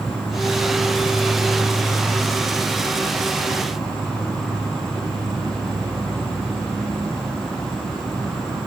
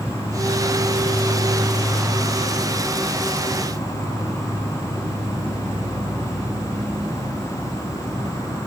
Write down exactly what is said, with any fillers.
(no speech)